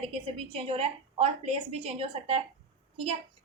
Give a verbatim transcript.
तरीके से भी चेंज हो रहा है और प्लेस भी चेंज हो सकता है, ठीक है।